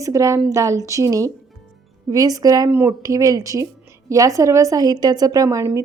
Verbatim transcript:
वीस ग्रॅम दालचिनी, वीस ग्रॅम मोठी वेलची या सर्व साहित्याचं प्रमाण मी